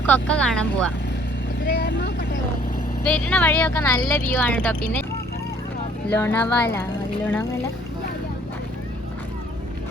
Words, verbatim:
കൊക്ക കാണാൻ പോവാ. വരുന്ന വഴിയൊക്കെ നല്ല വ്യൂ ആണ് കേട്ടോ. പിന്നെ ലോണാവാല ലോണാവാല